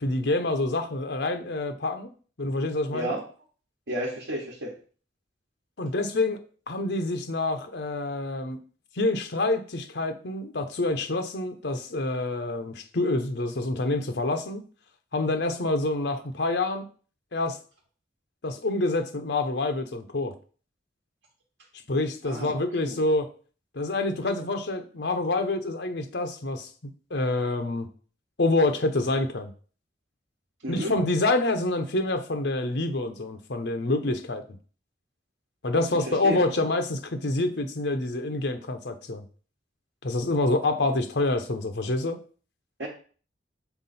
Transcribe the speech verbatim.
für die Gamer so Sachen reinpacken, äh, wenn du verstehst, was ich meine. Ja, ja, ich verstehe, ich verstehe. Und deswegen haben die sich nach äh, vielen Streitigkeiten dazu entschlossen, das, äh, das, das Unternehmen zu verlassen. Haben dann erstmal so nach ein paar Jahren erst das umgesetzt mit Marvel Rivals und Co. Sprich, das war wirklich so, das ist eigentlich, du kannst dir vorstellen, Marvel Rivals ist eigentlich das, was ähm, Overwatch hätte sein können. Mhm. Nicht vom Design her, sondern vielmehr von der Liebe und so und von den Möglichkeiten. Weil das, was bei Overwatch ja meistens kritisiert wird, sind ja diese Ingame-Transaktionen. Dass das immer so abartig teuer ist und so, verstehst du? Ja.